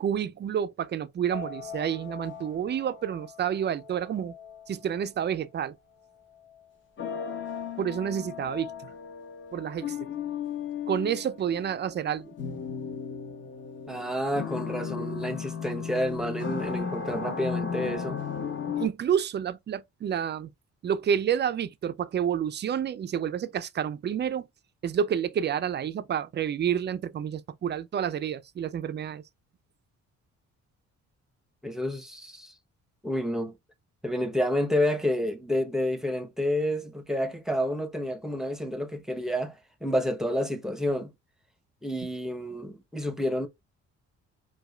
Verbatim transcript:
cubículo para que no pudiera morirse ahí. La mantuvo viva, pero no estaba viva del todo. Era como si estuviera en estado vegetal. Por eso necesitaba a Víctor, por la Hextech. Con eso podían hacer algo. Ah, con razón, la insistencia del man en, en encontrar rápidamente eso. Incluso la, la, la, lo que él le da a Víctor para que evolucione y se vuelva ese cascarón primero, es lo que él le quería dar a la hija para revivirla, entre comillas, para curar todas las heridas y las enfermedades. Eso es... Uy, no. Definitivamente vea que de, de diferentes... Porque vea que cada uno tenía como una visión de lo que quería en base a toda la situación. Y, y supieron